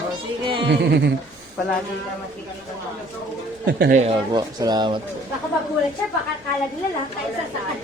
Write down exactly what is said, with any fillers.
Oh, sige. Palagi na makikita mo. Opo, salamat. Baka magulat siya, baka kala nila lang kaisa sa